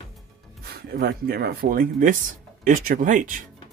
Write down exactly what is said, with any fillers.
if I can get him out falling, this is Triple H.